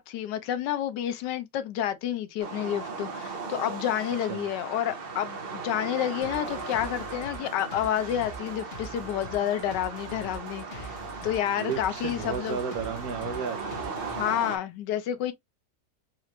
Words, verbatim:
थी, मतलब ना वो बेसमेंट तक जाती नहीं थी अपनी लिफ्ट, तो अब जाने अच्छा। लगी है। और अब जाने लगी है ना, तो क्या करते हैं ना कि आ- आवाजें आती है लिफ्ट से, बहुत ज्यादा डरावनी डरावनी। तो यार लिफ्ट से काफी सब बहुत लोग, ज़्यादा डरावनी आवाज़ें आ रही हैं। हाँ जैसे कोई